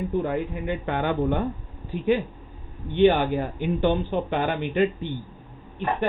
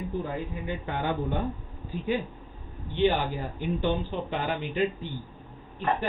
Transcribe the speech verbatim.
Into right handed parabola, ठीक है, ये आ गया in terms of parameter T. इसका